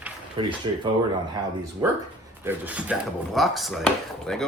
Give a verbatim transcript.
Pretty straightforward on how these work. They're just stackable blocks like Lego.